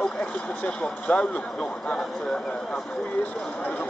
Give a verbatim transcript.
Ook echt het concept wat duidelijk nog aan het, uh, aan het groeien is.